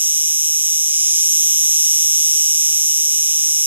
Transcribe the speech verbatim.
(no speech)